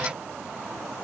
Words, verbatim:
(no speech)